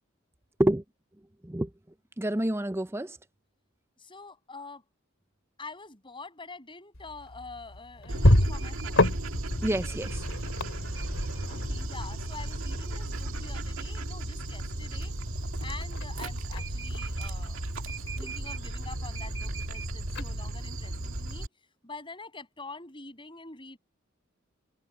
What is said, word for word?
Garma, you want to go first? So uh, I was bored, but I didn't uh, uh, uh, look for my phone. Yes, yes. Okay, yeah. So I was reading this book the other day, no, just yesterday, and uh, I'm actually uh, thinking of giving up on that book because it's no longer interesting to me. But then I kept on reading and reading.